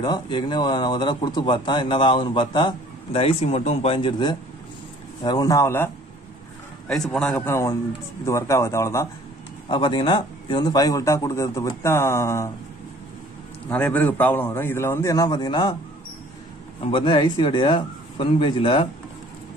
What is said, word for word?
ஏற்கனவே ஒரு தடவை கொடுத்து பார்த்தா என்னதான் ஆகுதுன்னு பார்த்தா இந்த ஐசி மட்டும் பயஞ்சிருது, வேற ஒன்றும் ஆகலை. ஐசி போனதுக்கப்புறம் இது ஒர்க் ஆகுது, அவ்வளோதான். அது பார்த்தீங்கன்னா இது வந்து ஃபைவ் வோல்ட்டாக கொடுக்கறத பற்றி தான் நிறைய பேருக்கு ப்ராப்ளம் வரும். இதில் வந்து என்ன பார்த்தீங்கன்னா நம்ம வந்து ஐசியோடைய ஃப்ரண்ட் பேஜில்